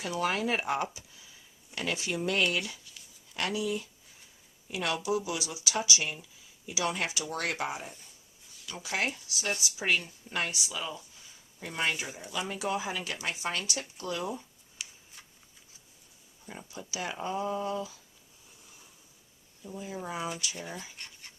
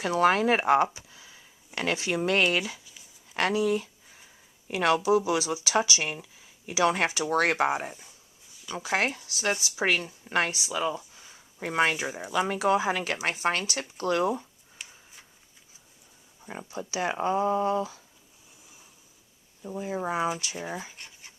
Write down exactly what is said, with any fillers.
can line it up, and if you made any, you know, boo-boos with touching, you don't have to worry about it. Okay, so that's a pretty nice little reminder there. Let me go ahead and get my fine tip glue. We're going to put that all the way around here.